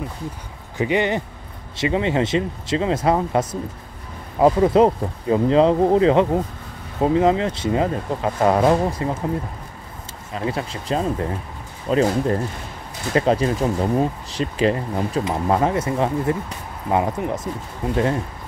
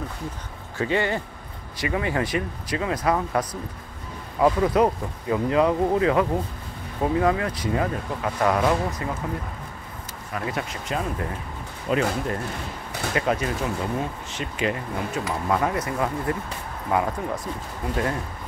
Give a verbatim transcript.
그게 지금의 현실, 지금의 상황 같습니다. 앞으로 더욱더 염려하고 우려하고 고민하며 지내야 될 것 같다라고 생각합니다. 하는 게 참 쉽지 않은데, 어려운데, 이때까지는 좀 너무 쉽게, 너무 좀 만만하게 생각하는 일들이 많았던 것 같습니다. 근데